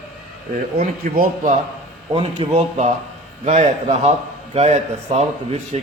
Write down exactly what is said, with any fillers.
on iki voltla on iki voltla gayet rahat, gayet de sağlıklı bir şekilde